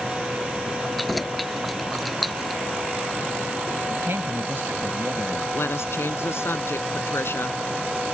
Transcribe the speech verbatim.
Let us change the subject, Patricia.